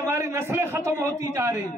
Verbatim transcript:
हमारी नस्लें खत्म होती जा रही।